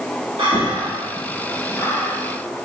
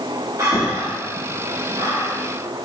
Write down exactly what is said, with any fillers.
(no speech)